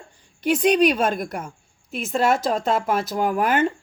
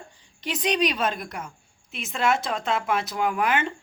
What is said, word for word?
किसी भी वर्ग का। तीसरा, चौथा, पांचवा वर्ण